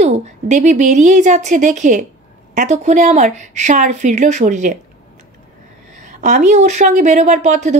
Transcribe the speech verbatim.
কিন্তু দেবী বেরিয়েই যাচ্ছে দেখে এতক্ষণে আমার সার ফিরল শরীরে। আমি ওর সঙ্গে বেরোবার পথ